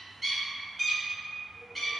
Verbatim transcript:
(no speech)